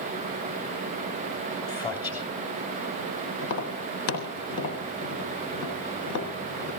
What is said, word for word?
Faccia.